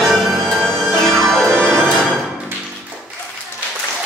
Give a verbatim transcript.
(no speech)